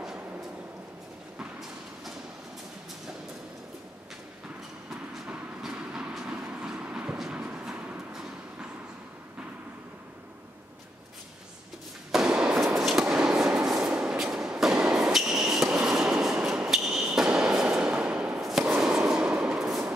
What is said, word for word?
(no speech)